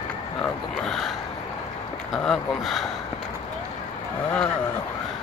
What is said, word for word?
Ah, kom maar. Ah, kom maar. Ah.